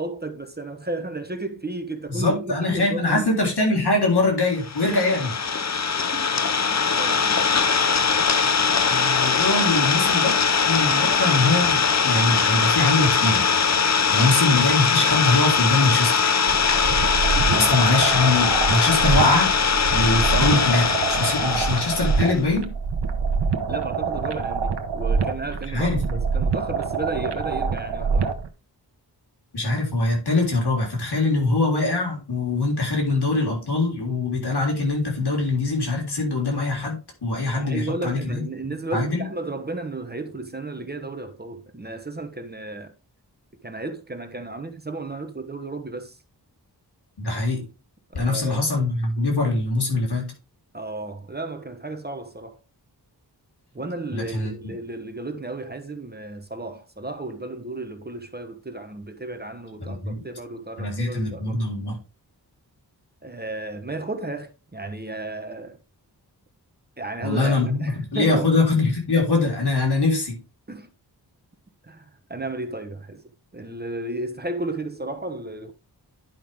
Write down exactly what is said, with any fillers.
اوضتك، بس انا متخيل انا شاكك فيك انت كل بالظبط، انا شايف انا حاسس انت مش تعمل حاجه المره الجايه ويرجع يعمل. موضوع الموسم ده انا متوقع ان هو يعني هيبقى فيه عامل كتير. الموسم اللي جاي مفيش حد هيقف قدام مانشستر. اصلا معلش يعني مانشستر واقعه في اول ثلاثه، مش مش مانشستر الثالث باين. لا بعتقد الرابع عندي، وكان كان مش عارف بس كان متاخر، بس بدا ي- بدا يرجع يعني واحده واحده. مش عارف هو يا التالت يا الرابع، فتخيل ان هو واقع وانت خارج من دوري الابطال وبيتقال عليك ان انت في الدوري الانجليزي مش عارف تسد قدام اي حد، واي حد عايز اقول بيحط لك عليك ان إن العين. الناس دلوقتي عادل. بتحمد ربنا انه هيدخل السنه اللي جايه دوري ابطال، ان اساسا كان كان هيدخل كان كان عاملين حسابهم انه هيدخل الدوري الاوروبي بس. ده حقيقي. ده نفس اللي اه. حصل مع ليفر الموسم اللي فات. آه، لا ما كانت حاجه صعبه الصراحه. وانا اللي لكن اللي اللي جلطني قوي حازم، آه، صلاح صلاح والبالون دور اللي كل شويه بتطير عنه، بتبعد عنه وتقرب، تبعد انا وتقرب، زهقت تبعد من الحوار وتقرب. ده والله. آه ما ياخدها يا اخي يعني، آه يعني هو والله انا ليه ياخدها ليه ياخدها انا انا نفسي. هنعمل ايه طيب يا حازم؟ اللي يستحق كل خير الصراحه،